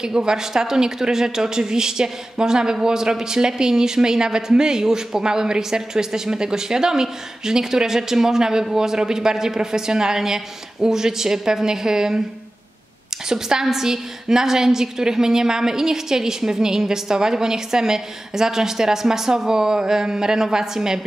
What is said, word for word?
takiego warsztatu. Niektóre rzeczy oczywiście można by było zrobić lepiej niż my i nawet my już po małym researchu jesteśmy tego świadomi, że niektóre rzeczy można by było zrobić bardziej profesjonalnie, użyć pewnych substancji, narzędzi, których my nie mamy i nie chcieliśmy w nie inwestować, bo nie chcemy zacząć teraz masowo um, renowacji mebli.